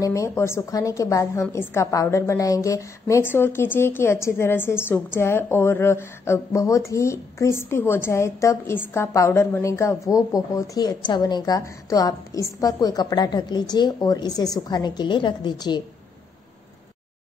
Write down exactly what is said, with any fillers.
में और सुखाने के बाद हम इसका पाउडर बनाएंगे। मेक श्योर कीजिए कि अच्छी तरह से सूख जाए और बहुत ही क्रिस्पी हो जाए, तब इसका पाउडर बनेगा, वो बहुत ही अच्छा बनेगा। तो आप इस पर कोई कपड़ा ढक लीजिए और इसे सुखाने के लिए रख दीजिए।